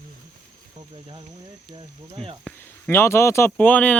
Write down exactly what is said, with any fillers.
鸟走走波呢。